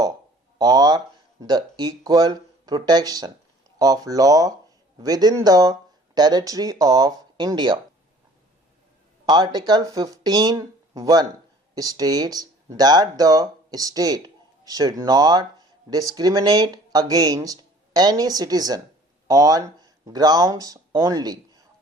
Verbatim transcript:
or the equal protection of law within the territory of India. Article fifteen one states that the state should not discriminate against any citizen on grounds only